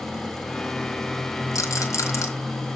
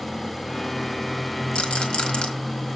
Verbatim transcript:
(no speech)